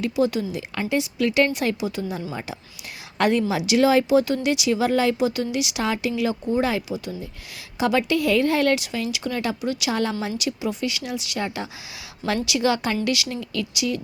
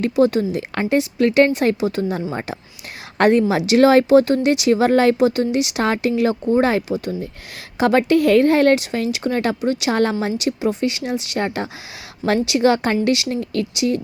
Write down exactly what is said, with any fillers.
విడిపోతుంది, అంటే split ends అయిపోతుంది అనమాట. అది మధ్యలో అయిపోతుంది, చివర్లో అయిపోతుంది, స్టార్టింగ్లో కూడా అయిపోతుంది. కాబట్టి హెయిర్ హైలైట్స్ వేయించుకునేటప్పుడు చాలా మంచి ప్రొఫెషనల్స్ చేత మంచిగా కండిషనింగ్ ఇచ్చి